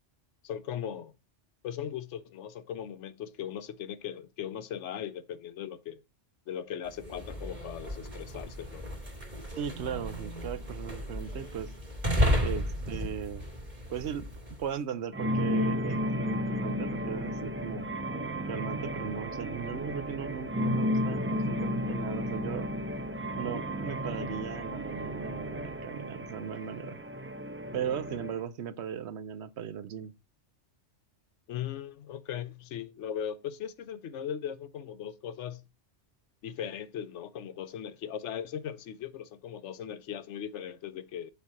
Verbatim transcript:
Son como, pues son gustos, ¿no? Son como momentos que uno se tiene que, que uno se da y dependiendo de lo que, de lo que le hace falta como para desestresarse, ¿no? Sí, claro, cada persona es diferente, pues, este, pues sí, puedo entender por qué no te refieres a como calmante, pero no, o sea, yo creo que no, no, no me gusta absolutamente nada, o sea, yo no me pararía en la mañana a caminar, o sea, no hay manera, pero sin embargo sí me pararía en la mañana para ir al gym. Mm, ok, sí, lo veo. Pues sí, es que al final del día son como dos cosas diferentes, ¿no? Como dos energías, o sea, es ejercicio, pero son como dos energías muy diferentes de que